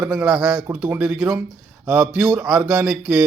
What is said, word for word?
கொடுத்து கொண்டிருக்கிறோம். Pure organic